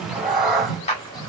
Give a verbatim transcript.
(no speech)